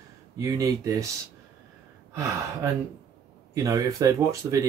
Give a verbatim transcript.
you need this. And you know, if they'd watched the video